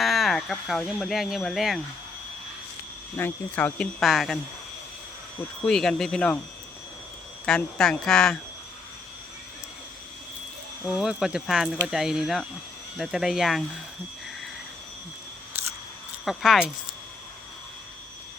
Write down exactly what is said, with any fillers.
กับเขายังมาแรงยังมาแรงนั่งกินเขากินปลากันพูดคุยกันไปพี่น้องการต่างค่าโอ้ยก็จะผ่านก็ใจนี่เนาะแล้วจะได้ยางปักไผ่